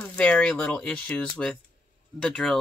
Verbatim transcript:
very little issues with the drills.